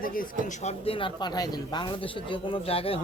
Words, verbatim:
থেকে স্ক্রিনশট দিন আর পাঠাই দিন। বাংলাদেশের যে কোনো জায়গায়